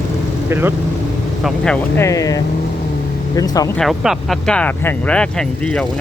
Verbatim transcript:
เป็นรถสองแถวแอร์เป็นสองแถวปรับอากาศแห่งแรกแห่งเดียวนะ